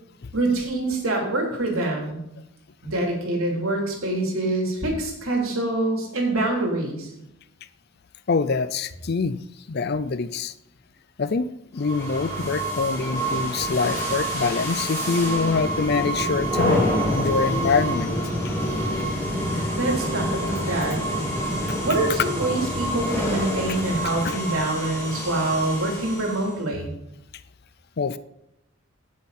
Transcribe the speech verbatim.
Routines that work for them, dedicated workspaces, fixed schedules, and boundaries. Oh, that's key. Boundaries. I think remote work only improves life-work balance if you know how to manage your time and your environment. Let's talk about that. What are some ways people can maintain a healthy balance while working remotely? Well,